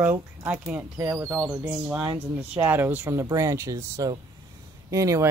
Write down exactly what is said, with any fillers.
broke. I can't tell with all the dang lines and the shadows from the branches. So anyway.